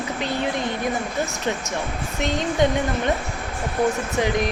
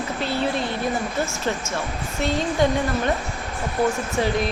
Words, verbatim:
ഇപ്പോൾ ഈ ഒരു ഏരിയ നമുക്ക് സ്ട്രെച്ച് ആവും. സെയിം തന്നെ നമ്മൾ ഓപ്പോസിറ്റ് സൈഡ്